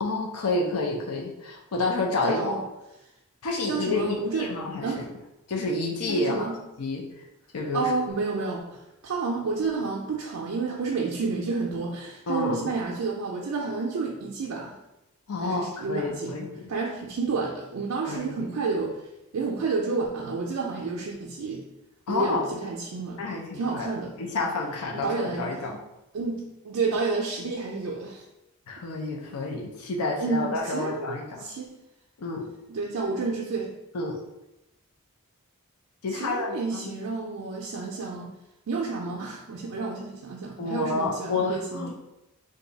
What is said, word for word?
哦，可以可以可以，我到时候找一找。它是一个一叫什么？不是，季吗？还是嗯，就是一它是季好几什么？集？就比如说，哦，没有没有，它好像我记得好像不长，因为它不是美剧，美剧很多。它如果西班哦牙剧的话，我记得好像就一季吧，还哦，是有可以两季，可以反正挺短的。我们当时可以，很快就也很快就追完了，我记得好像也就十几集，有点我记不哦，太清了，那还挺挺好看的。快的，可以下饭看，到时候找导演的，一找。嗯，对，导演的实力还是有的。可以可以，期待期待，我嗯，到时候行，找一找。其嗯对叫无证之罪。嗯，其其他的呢？他类型让我想想，你有啥吗？我先让我先想想，还有什么喜欢看的类我我型？